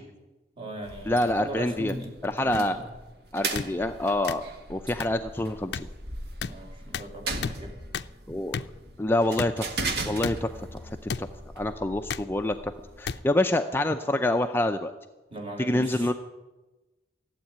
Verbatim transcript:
اه يعني لا لا أربعين دقيقة الحلقة، أربعين دقيقة اه وفي حلقات بتوصل خمسين. و... لا والله تحفة، والله تحفة تحفة تحفة. أنا خلصته وبقول لك تحفة يا باشا. تعالى نتفرج على أول حلقة دلوقتي. تيجي ننزل نط